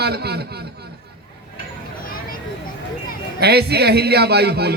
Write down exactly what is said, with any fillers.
ऐसी अहिल्याबाई होलकर